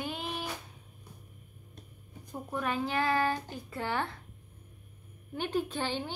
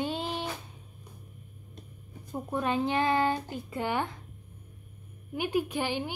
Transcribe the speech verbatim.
Ini ukurannya tiga. Ini tiga ini